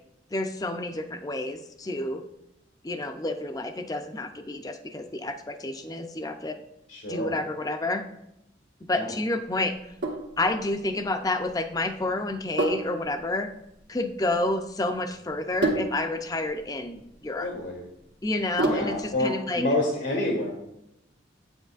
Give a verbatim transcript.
there's so many different ways to, you know, live your life. It doesn't have to be just because the expectation is you have to sure. do whatever, whatever. But to your point, I do think about that with like my four oh one k or whatever could go so much further if I retired in Europe, you know, yeah. and it's just well, kind of like most anyone.